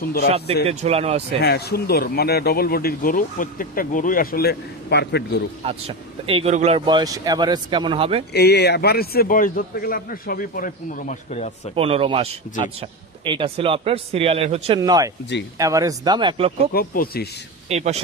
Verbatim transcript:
সুন্দর সব দিক থেকে ঝুলানো আছে। হ্যাঁ সুন্দর, মানে ডবল বডির গরু, প্রত্যেকটা গরুই আসলে পারফেক্ট গরু। আচ্ছা, তো এই গরুগুলোর বয়স এভারেজ কেমন হবে? এই এভারেজ বয়স ধরতে গেলে আপনার সবই পরে পনেরো মাস করে আসছে। পনেরো মাস। আচ্ছা, এইটা ছিল আপনার সিরিয়ালের হচ্ছে নয়। জি, এভারেজ দাম এক লক্ষ পঁচিশ। এই পাশে